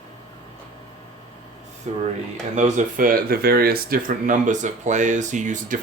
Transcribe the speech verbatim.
three, and those are for the various different numbers of players. You use a different